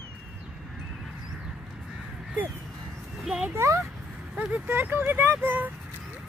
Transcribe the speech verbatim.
Nada? Estás a estar com nada?